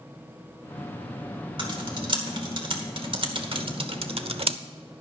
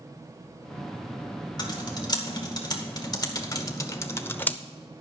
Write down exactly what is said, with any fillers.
(no speech)